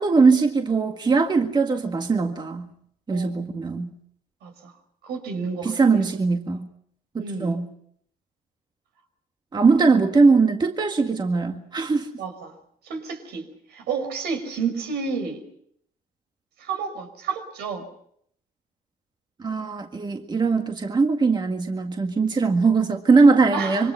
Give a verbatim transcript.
한국 음식이 더 귀하게 느껴져서 맛있나 보다. 여기서 어, 먹으면. 맞아. 그것도 있는 것 비싼 같아. 음식이니까. 음, 그쵸? 아무 때나 못 해먹는 특별식이잖아요. 맞아. 솔직히. 어, 혹시 김치 사 먹어? 사 먹죠? 아, 이, 이러면 또 제가 한국인이 아니지만 전 김치를 안 먹어서 그나마 다행이에요.